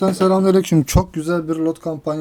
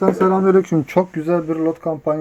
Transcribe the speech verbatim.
Selamünaleyküm. Çok güzel bir lot kampanyası